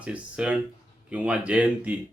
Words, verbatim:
चे सण किंवा जयंती